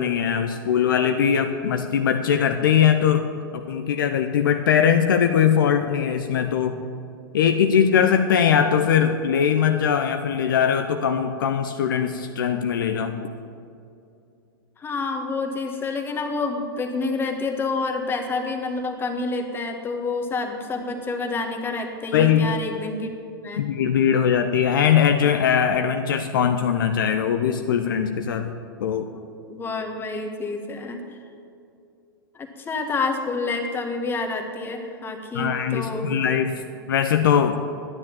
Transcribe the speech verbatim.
नहीं है। अब स्कूल वाले भी अब मस्ती बच्चे करते ही हैं तो अब उनकी क्या गलती, बट पेरेंट्स का भी कोई फॉल्ट नहीं है इसमें। तो एक ही चीज़ कर सकते हैं, या तो फिर ले ही मत जाओ या फिर ले जा रहे हो तो कम कम स्टूडेंट स्ट्रेंथ में ले जाओ। हाँ वो चीज़ तो, लेकिन अब वो पिकनिक रहती है तो और पैसा भी मतलब कम ही लेते हैं, तो वो सब सब बच्चों का जाने का रहता ही है कि यार एक दिन की trip है। भीड़ भीड़ हो जाती है, एंड एडवेंचर्स कौन छोड़ना चाहेगा, वो भी स्कूल फ्रेंड्स के साथ। तो वो वही चीज़ है। अच्छा था स्कूल लाइफ, तो अभी भी याद आती है आखिर हाँ, एंड तो। स्कूल लाइफ वैसे तो